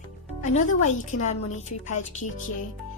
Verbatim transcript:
Another way you can earn money through PageQQ